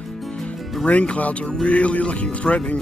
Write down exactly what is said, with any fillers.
The rain clouds are really looking threatening.